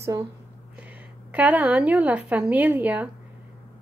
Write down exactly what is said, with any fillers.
Cada año la familia